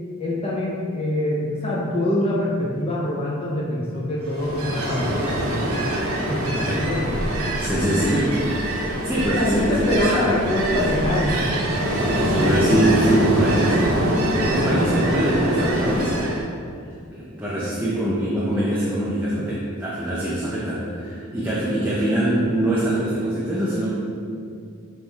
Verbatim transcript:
él también, eh, o sea, actuó de una perspectiva arrogante donde pensó que todo era Sí, sí, sí. Sí, pues así te espero la respuesta final. Pues sí, sí, correcto. Bueno, se puede usar para resistir con comedias económicas, ¿no? Que al final sí los afectan. Y que, al- y que al final no es tanto que estén conscientes de eso, sino